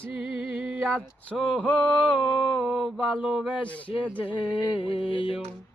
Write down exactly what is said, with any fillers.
আছো ভালোবেসে যেও।